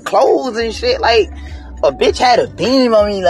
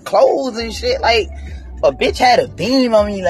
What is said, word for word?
clothes and shit. Like, a bitch had a beam on me. Like,